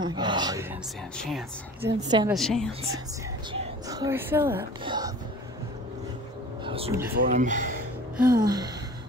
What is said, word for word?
Oh my gosh. Oh, he didn't stand a chance. He didn't stand a chance. He didn't stand a chance. Poor Philip. I was rooting for him.